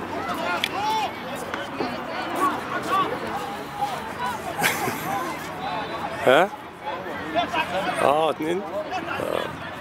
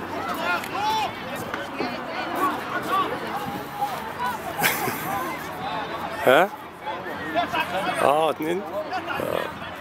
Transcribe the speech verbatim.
ها؟ اه اتنين؟ آه.